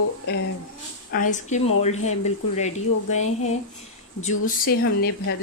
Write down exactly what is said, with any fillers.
Ice cream mould हैं बिल्कुल ready हो गए हैं। जूस से हमने भर